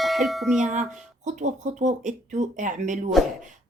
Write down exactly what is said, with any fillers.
بشرح لكم إياها خطوة بخطوة وإنتوا اعملوها.